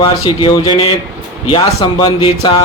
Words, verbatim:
वार्षिक योजनेत यासंबंधीचा